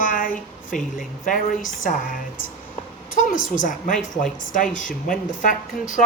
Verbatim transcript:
I, feeling very sad. Thomas was at Maithwaite Station when the Fat Controller